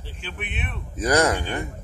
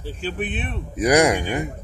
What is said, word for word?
It could be you. Yeah, right?